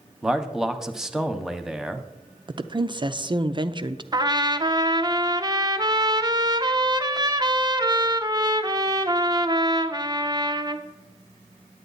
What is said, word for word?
Large blocks of stone lay there. But the princess soon ventured.